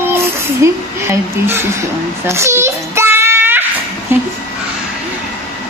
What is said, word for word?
This is the hospital.